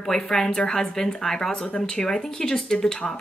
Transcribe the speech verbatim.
boyfriend's or husband's eyebrows with him too. I think he just did the top